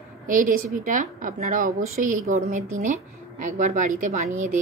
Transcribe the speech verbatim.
এই রেসিপিটা আপনারা অবশ্যই এই গরমের দিনে একবার বাড়িতে বানিয়ে দেখুন।